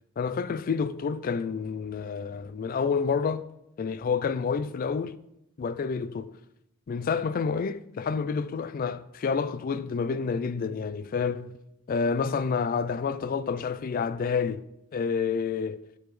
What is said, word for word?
انا فاكر في دكتور كان آه، من اول مره، يعني هو كان معيد في الاول وبعد كده بقى دكتور. من ساعه ما كان معيد لحد ما بقى دكتور احنا في علاقه ود ما بيننا جدا، يعني فاهم. آه مثلا عد- عملت غلطه مش عارف ايه يعديها لي. آه